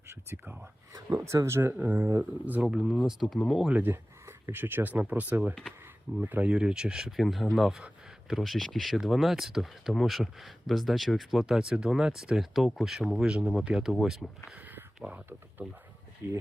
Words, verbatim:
що цікаво. Ну, це вже е, зроблено в наступному огляді. Якщо чесно, просили Дмитра Юрійовича, щоб він гнав трошечки ще дванадцяту, тому що без здачі в експлуатацію дванадцятої толку, що ми виженемо п'яту-восьму. Багато. Тобто, і